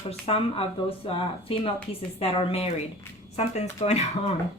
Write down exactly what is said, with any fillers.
for some of those uh, female pieces that are married. Something's going on.